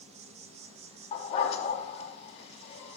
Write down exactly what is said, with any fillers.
(no speech)